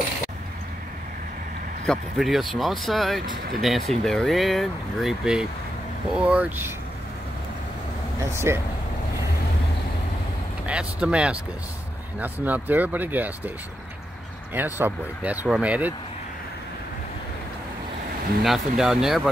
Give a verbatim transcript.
A couple videos from outside. The Dancing Bear Inn, great big porch. That's it. That's Damascus. Nothing up there but a gas station and a Subway. That's where I'm at it. Nothing down there but